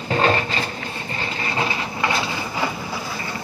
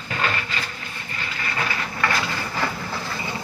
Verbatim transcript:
(no speech)